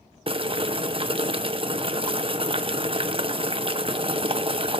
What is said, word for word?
(no speech)